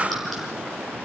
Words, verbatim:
(no speech)